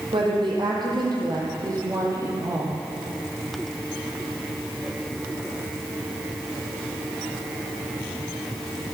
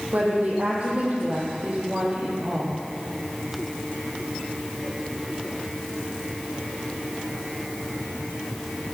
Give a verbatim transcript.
whether the active intellect is one in all.